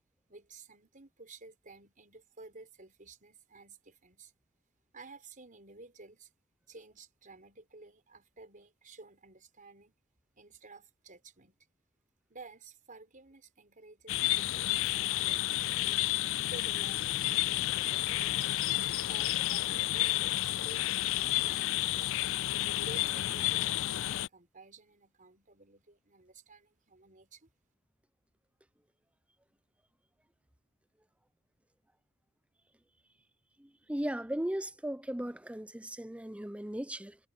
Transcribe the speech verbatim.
which something pushes them into further selfishness as defense. I have seen individuals change dramatically after being shown understanding instead of judgment. Thus, forgiveness encourages people not just to rely on others, but also to experience themselves. It leads people to learn compassion and accountability in understanding human nature. Yeah, when you spoke about consistent and human nature,